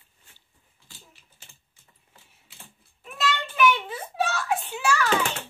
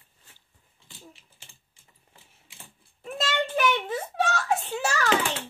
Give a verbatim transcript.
No, no, it's not a slide.